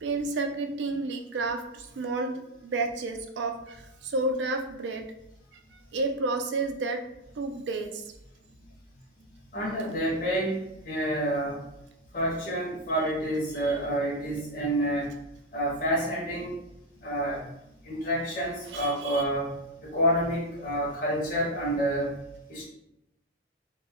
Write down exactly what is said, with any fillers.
painstakingly craft small batches of sourdough bread, a process that took days. And they pay uh, fortune for it is uh, uh, it is an uh, uh, fascinating uh, interactions of uh, economic uh, culture and uh,